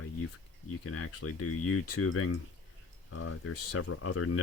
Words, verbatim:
Uh, you've, you can actually do YouTubing. Uh, there's several other